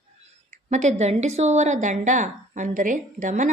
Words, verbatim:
ಮತ್ತು ದಂಡಿಸುವವರ ದಂಡ ಅಂದರೆ ದಮನ